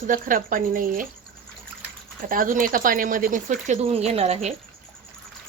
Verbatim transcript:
सुद्धा खराब पाणी नाही आहे. आता अजून एका पाण्यामध्ये मी स्वच्छ धुवून घेणार आहे.